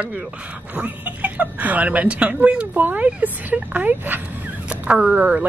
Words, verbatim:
You want to mention? Wait, why is it an iPad? Arr, like